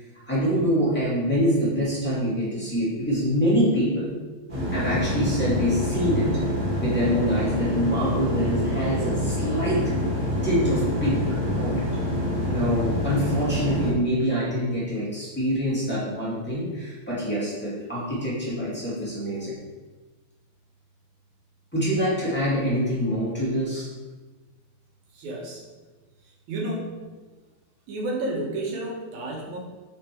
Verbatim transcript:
I don't know uh, when is the best time you get to see it, because many people have actually said they've seen it with their own eyes, that the marble there has a slight tint of pink on it. Now, unfortunately, maybe I didn't get to experience that one thing, but yes, the architecture by itself is amazing. Would you like to add anything more to this? Yes. You know, even the location of Taj Mahal